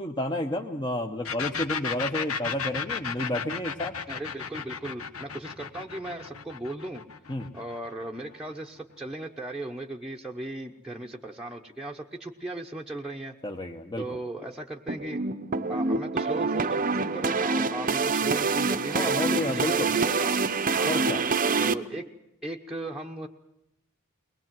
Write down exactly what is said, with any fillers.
बताना एकदम अ, मतलब कॉलेज के दिन दोबारा से ताज़ा करेंगे, मिल बैठेंगे एक साथ। अरे बिल्कुल, बिल्कुल। मैं कोशिश करता हूँ कि मैं सबको बोल दूँ हुँ। और मेरे ख़्याल से सब चलने की तैयारी होंगे क्योंकि सभी गर्मी से परेशान हो चुके हैं और सबकी छुट्टियाँ भी इस समय चल रही हैं। चल रही है, बिल्कुल। तो ऐसा करते हैं कि अ, मैं कुछ लोगों को फ़ोन कर फ़ोन कर दूँगा, आपने कुछ लोगों को फ़ोन कर दीजिए हाँ, मैं भी हाँ, बिल्कुल। और क्या। तो एक एक हम